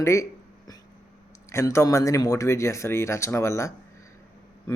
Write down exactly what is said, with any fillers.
అండి ఎంతోమందిని మోటివేట్ చేస్తారు ఈ రచన వల్ల.